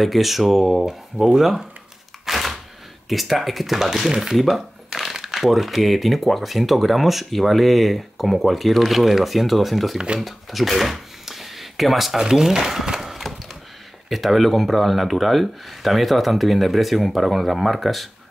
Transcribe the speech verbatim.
de queso Gouda, que está, es que este paquete me flipa porque tiene cuatrocientos gramos y vale como cualquier otro de doscientos, doscientos cincuenta. Está súper bien. ¿Qué más? Atún. Esta vez lo he comprado al natural. También está bastante bien de precio comparado con otras marcas.